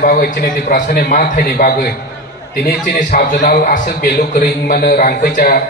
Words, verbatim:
Bagai cini di perasaan yang mata ini bagai. Tini cini sabjunal asal belok kering mana rangkai ca